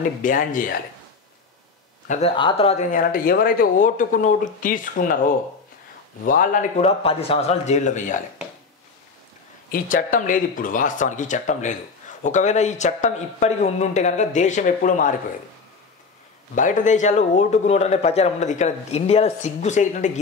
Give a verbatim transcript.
Ban చేయాలి. అదే ఆ తర్వాత ఏం చేయాలంటే ఎవరైతే ఓటుకు నోటు తీసుకున్నారో వాళ్ళని కూడా పది సంవత్సరాలు జైల్లో వేయాలి. ఈ చట్టం లేదు ఇప్పుడు, వాస్తవానికి ఈ చట్టం లేదు. ఒకవేళ ఈ చట్టం ఇప్పటికీ ఉండుంటే కనుక దేశం ఎప్పుడూ మారిపోయేది. బయట దేశాల్లో ఓటుకు నోటు అనే ప్రచారం ఉండదు. ఇక్కడ ఇండియాలో సిగ్గు సేటంటే